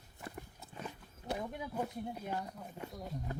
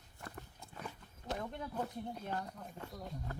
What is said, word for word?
여기는 더 진흙이야. 더 미끄러워.